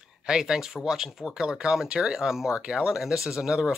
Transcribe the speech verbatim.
Hey, thanks for watching four color Commentary. I'm Mark Allen, and this is another